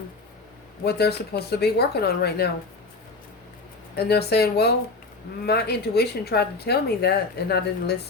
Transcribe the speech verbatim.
what they're supposed to be working on right now. And they're saying, well, my intuition tried to tell me that and I didn't listen.